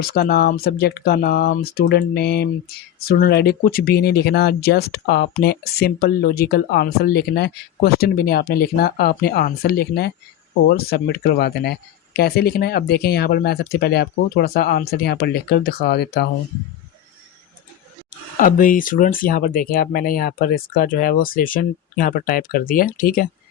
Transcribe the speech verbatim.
उसका नाम, सब्जेक्ट का नाम, स्टूडेंट नेम, स्टूडेंट आईडी, कुछ भी नहीं लिखना। जस्ट आपने सिंपल लॉजिकल आंसर लिखना है, क्वेश्चन भी नहीं आपने लिखना, आपने आंसर लिखना है और सबमिट करवा देना है। कैसे लिखना है अब देखें। यहाँ पर मैं सबसे पहले आपको थोड़ा सा आंसर यहाँ पर लिखकर दिखा देता हूँ। अब स्टूडेंट्स यहाँ पर देखें, अब मैंने यहाँ पर इसका जो है वो सॉल्यूशन यहाँ पर टाइप कर दिया है, ठीक है।